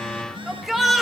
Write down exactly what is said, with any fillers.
(no speech)